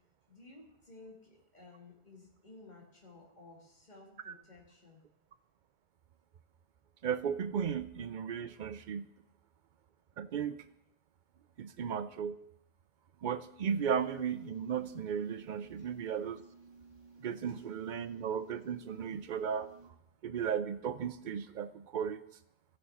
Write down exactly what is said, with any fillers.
Do you think um, is immature or self-protection? Yeah, for people in in a relationship, I think it's immature. But if you are maybe in, not in a relationship, maybe you are just getting to learn or getting to know each other, maybe like the talking stage, like we call it.